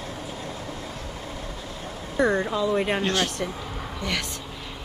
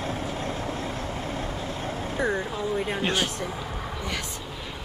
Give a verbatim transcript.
All the way down to yes. Reston. Yes.